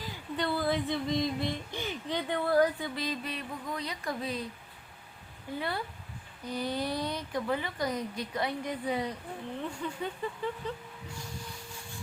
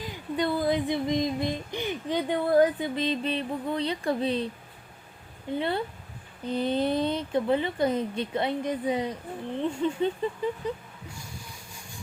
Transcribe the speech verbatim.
Tawa sa bibi. Tawa sa bibi. Buguyak ka, be. Hello? Eh, kabalo ka. Gikaan ka sa...